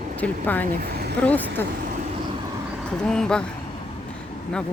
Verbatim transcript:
тюльпанів. Просто клумба на вулиці.